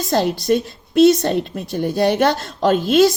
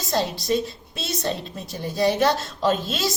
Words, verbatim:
side से P side में चले जाएगा और ये